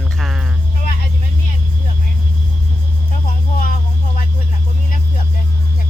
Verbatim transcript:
ค่ะเพราะว่าอันนี้มันมีอันเผือกไงเจ้าของพ่อของพ่อวัดเพิ่นน่ะบ่มีน้ำเผือกเลยอยาก